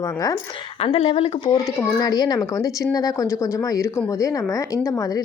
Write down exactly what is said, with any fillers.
வாங்க. அந்த லெவலுக்கு போகிறதுக்கு முன்னாடியே நமக்கு வந்து சின்னதாக கொஞ்சம் கொஞ்சமாக இருக்கும்போதே நம்ம இந்த மாதிரி